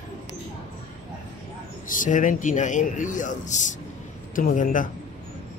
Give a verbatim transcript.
seventy-nine reals. Ito maganda.